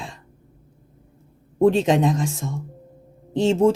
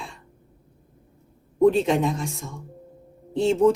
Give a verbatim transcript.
우리가 나가서 이 모든